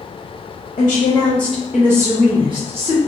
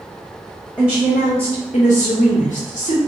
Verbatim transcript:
And she announced in the serenest,